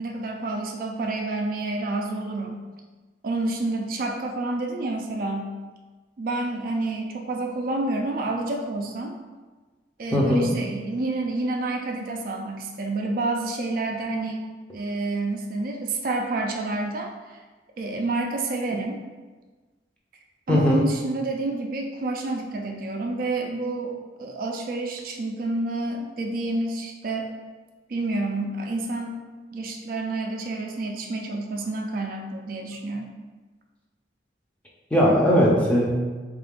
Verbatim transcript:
Ne kadar pahalıysa da o parayı vermeye razı olurum. Onun dışında şapka falan dedin ya mesela. Ben hani çok fazla kullanmıyorum ama alacak olsam Hı e, böyle hı. işte yine yine Nike Adidas almak isterim. Böyle bazı şeylerde hani e, nasıl denir? Star parçalarda e, marka severim. Hı Ama onun hı. dışında dediğim gibi kumaşına dikkat ediyorum ve bu e, alışveriş çılgınlığı dediğimiz işte bilmiyorum insan yaşıtlarına ya da çevresine yetişmeye çalışmasından kaynaklı diye düşünüyorum. Ya evet.